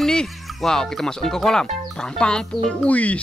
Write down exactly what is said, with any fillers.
nih. Wow, kita masukin ke kolam. Pang pang pung. Wih,